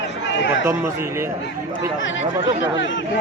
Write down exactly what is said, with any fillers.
Có tôm mà gì liền.